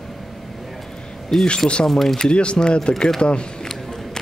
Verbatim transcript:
И что самое интересное, так это